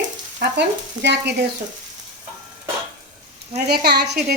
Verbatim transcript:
अपन जाके देसो देखा आशी